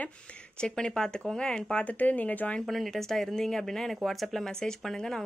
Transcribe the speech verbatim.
Check பண்ணி பார்த்துக்கோங்க. And பார்த்துட்டு நீங்கள் ஜாயின் பண்ண இன்ட்ரெஸ்ட்டாக இருந்தீங்க அப்படின்னா எனக்கு வாட்ஸ்அப்பில் மெசேஜ் பண்ணுங்கள். நான்